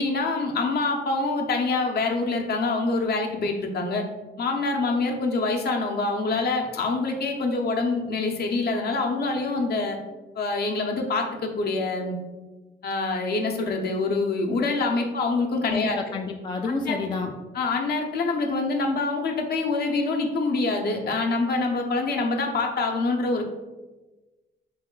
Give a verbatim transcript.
எப்படின்னா, அம்மா, அப்பாவும் தனியா வேற ஊர்ல இருக்காங்க. அவங்க ஒரு வேலைக்கு போயிட்டுருக்காங்க. மாமனார், மாமியார் கொஞ்சம் வயசானவங்க. அவங்களால அவங்களுக்கே கொஞ்சம் உடம்பு நிலை சரியில்லாதனால, அவங்களாலயும் அந்த அ எங்கள வந்து பார்த்துக்கக்கூடிய அ என்ன சொல்றது? ஒரு உடல் அமைப்பு அவங்களுக்கும் கண்டிப்பா, கிடையாது. கண்டிப்பா. அதுவும் அந்த சரிதான். ஆ அந்நேரத்துல நம்மளுக்கு வந்து நம்ப அவங்கள்ட்ட போய் உதவினும் நிக்க முடியாது. அ நம்ப நம்ப குழந்தைய நம்ப தான் பார்த்தாகணுன்ற ஒரு